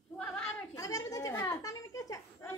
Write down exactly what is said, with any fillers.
Tuh apa ada sih? Ada berapa tuh? Tani mikir cak.